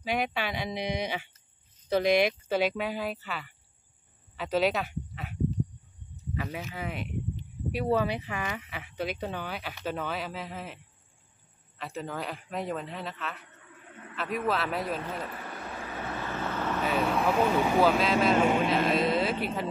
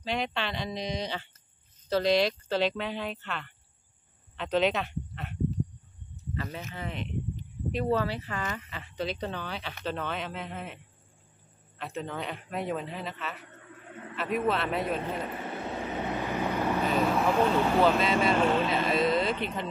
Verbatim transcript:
แม่ให้ตาลอันนึงอ่ะตัวเล็กตัวเล็กแม่ให้ค่ะอ่ะตัวเล็กอ่ะอ่ะอ่ะแม่ให้พี่วัวไหมคะอ่ะตัวเล็กตัวน้อยอ่ะตัวน้อยอ่ะแม่ให้อ่ะตัวน้อยอ่ะแม่โยนให้นะคะอ่ะพี่วัวอ่ะแม่โยนให้หรอกเออเพราะพวกหนูกลัวแม่แม่รู้เนี่ยเออกินขนม